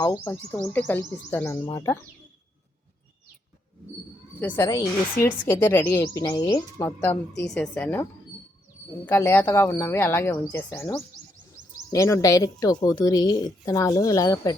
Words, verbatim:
ఆవు పంచితం ఉంటే కల్పిస్తాను అన్నమాట. చూసారా, ఇవి సీడ్స్కి అయితే రెడీ అయిపోయినాయి, మొత్తం తీసేసాను. ఇంకా లేతగా ఉన్నవి అలాగే ఉంచేసాను. నేను డైరెక్ట్ ఒక ఉతురి విత్తనాలు ఇలాగ పెట్ట